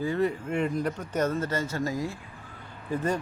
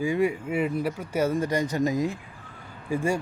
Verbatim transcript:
ഈ വീടിൻ്റെ പ്രത്യേകത എന്താണെന്ന് വെച്ചിട്ടുണ്ടെങ്കിൽ ഇത്